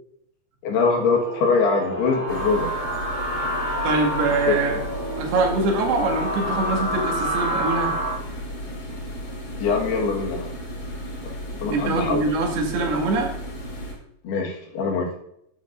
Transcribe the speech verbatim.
النهار واحدة دلوقتي تتفرج على الجزء الرابع. طيب نتفرج على الجزء الرابع ولا ممكن تاخد مثلا تبدأ السلسلة من أولها؟ يا عم يلا بينا. نبدأ السلسلة من أولها؟ ماشي أنا موافق.